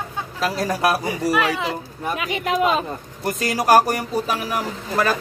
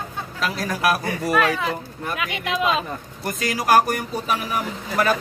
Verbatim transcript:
Tangina ka akong buhay to. Nakita mo. Kung sino ka ako yung putang na manat